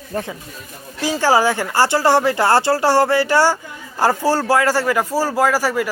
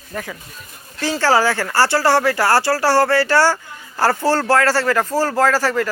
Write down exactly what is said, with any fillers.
দেখেন pink colour, দেখেন আঁচলটা হবে এটা, আঁচলটা হবে এটা, আর ফুল বয়টা থাকবে এটা, ফুল বয়টা থাকবে এটা।